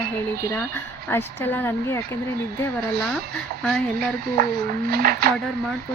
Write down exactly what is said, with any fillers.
ಹೇಳಿದ್ದೀರಾ. ಅಷ್ಟೆಲ್ಲ ನನಗೆ ಯಾಕೆಂದರೆ ನಿದ್ದೆ ಬರಲ್ಲ. ಎಲ್ಲರಿಗೂ ಆರ್ಡರ್ ಮಾಡಿಕೊಟ್ಟು